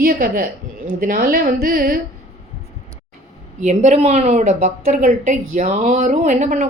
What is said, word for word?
பெரிய கதை. இதனால் வந்து எம்பெருமானோட பக்தர்கள்ட்ட யாரும் என்ன பண்ண